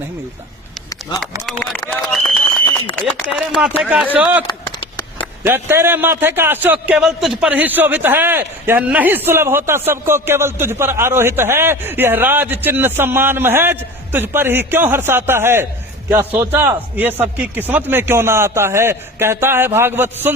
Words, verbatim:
नहीं मिलता। ये तेरे माथे का अशोक, यह तेरे माथे का अशोक केवल तुझ पर ही शोभित है। यह नहीं सुलभ होता सबको, केवल तुझ पर आरोहित है। यह राज चिन्ह सम्मान महज तुझ पर ही क्यों हर्षाता है। क्या सोचा ये सबकी किस्मत में क्यों ना आता है। कहता है भागवत सुन